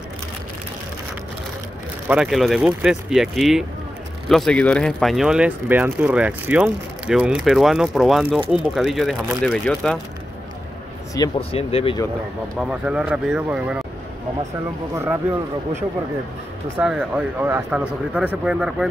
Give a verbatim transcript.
para que lo degustes y aquí los seguidores españoles vean tu reacción de un peruano probando un bocadillo de jamón de bellota, cien por ciento de bellota. Bueno, vamos a hacerlo rápido porque bueno, vamos a hacerlo un poco rápido, Rocucho, porque tú sabes, hoy, hoy hasta los suscriptores se pueden dar cuenta